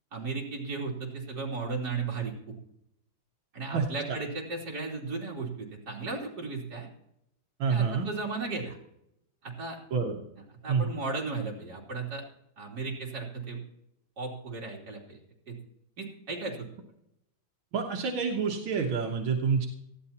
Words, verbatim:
अमेरिकेत जे होतं ते सगळं मॉडर्न आणि भारी खूप. आणि अच्छा. आपल्याकडच्या त्या सगळ्या जुन्या गोष्टी होत्या. चांगल्या होत्या पूर्वीच त्या. हां, तर आता तो हां. जमाना गेला. आता बरं. आता आपण हं. मॉडर्न व्हायला पाहिजे. आपण आता अमेरिकेसारखं ते पॉप वगैरे ऐकायला पाहिजे. ते मी ऐकायचो. पण. मग अशा काही गोष्टी आहे का म्हणजे तुमची